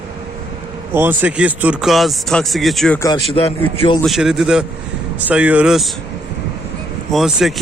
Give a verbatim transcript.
on sekiz turkuaz taksi geçiyor karşıdan. üç yollu şeridi de sayıyoruz. on sekiz